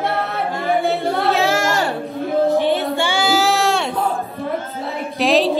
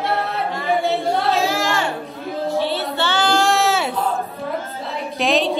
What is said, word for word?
Hallelujah. Jesus. Thank you.